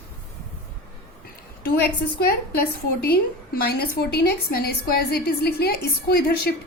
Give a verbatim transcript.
to x square plus fourteen minus fourteen x, मैंने इसको as it is लिख लिया, इसको इधर शिफ्ट